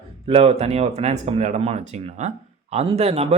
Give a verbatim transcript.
இல்லை தனியாக ஒரு ஃபினான்ஸ் கம்பெனி அடமானம் வச்சிங்கன்னா அந்த நபர்